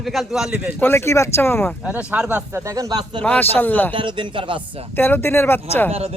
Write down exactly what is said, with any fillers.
বিকাল দুয়ালি বেশ কোলে কি বাচ্চা মামা? এটা ষাঁড় বাচ্চা, দেখেন বাচ্চা মাশাআল্লাহ তেরো দিনকার বাচ্চা, তেরো দিনের বাচ্চা।